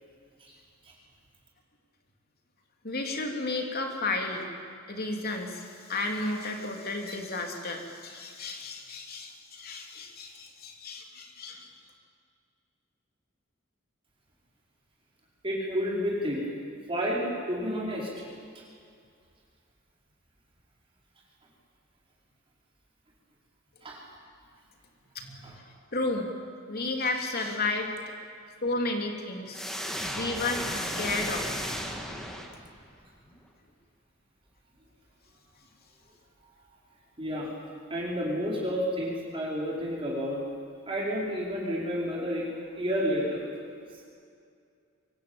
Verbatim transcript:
We should make a file. Reasons I am not a total disaster. It would be thick file, to be honest. True, we have survived so many things we were scared of. Yeah, and the most of things I overthink about, I don't even remember a year later.